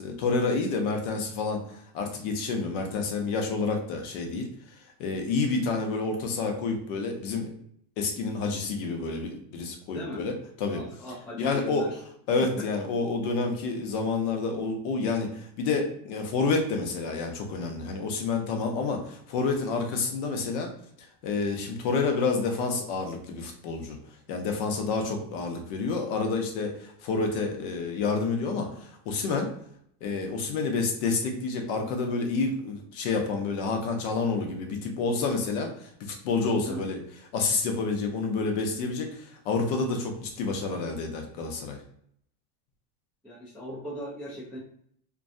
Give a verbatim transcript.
E, Torreira iyi de Mertens falan artık yetişemiyor. Mertens hem yaş olarak da şey değil. E, iyi bir tane böyle orta saha koyup böyle bizim eskinin Hacı'sı gibi böyle bir birisi koyup Değil böyle. Mi? Tabii. Aa, yani o evet yani o o dönemki zamanlarda o, o yani bir de yani forvet de mesela yani çok önemli. Hani Osimhen tamam ama forvetin arkasında mesela e, şimdi Torreira biraz defans ağırlıklı bir futbolcu. Yani defansa daha çok ağırlık veriyor. Arada işte forvete e, yardım ediyor ama Osimhen e, Osimhen'i destekleyecek arkada böyle iyi şey yapan böyle Hakan Çalhanoğlu gibi bir tip olsa mesela bir futbolcu olsa böyle asist yapabilecek, onu böyle besleyebilecek Avrupa'da da çok ciddi başarılar elde eder Galatasaray. Yani işte Avrupa'da gerçekten